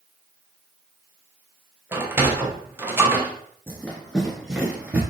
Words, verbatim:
(no speech)